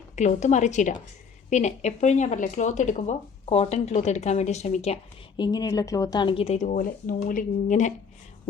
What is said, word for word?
Cloth മറിച്ചിടുക. പിന്നെ എപ്പോഴും ഞാൻ പറഞ്ഞില്ല, ക്ലോത്ത് എടുക്കുമ്പോൾ കോട്ടൺ ക്ലോത്ത് എടുക്കാൻ വേണ്ടി ശ്രമിക്കുക. ഇങ്ങനെയുള്ള ക്ലോത്ത് ആണെങ്കിൽ ഇത് ഇതുപോലെ നൂല് ഇങ്ങനെ